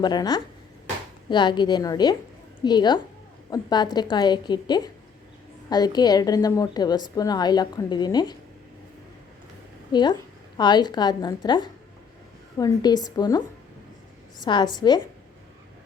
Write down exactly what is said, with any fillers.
ಬರೋಣ. ಇದಾಗಿದೆ ನೋಡಿ. ಈಗ ಒಂದು ಪಾತ್ರೆ ಕಾಯಕ್ಕಿಟ್ಟು ಅದಕ್ಕೆ ಎರಡರಿಂದ ಮೂರು ಟೇಬಲ್ ಸ್ಪೂನ್ ಆಯಿಲ್ ಹಾಕ್ಕೊಂಡಿದ್ದೀನಿ. ಈಗ ಆಯಿಲ್ ಕಾದ ನಂತರ ಒಂದು ಟೀ ಸ್ಪೂನು ಸಾಸಿವೆ,